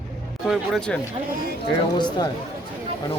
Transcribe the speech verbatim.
হয়ে পড়েছেন এই অবস্থায়, মানে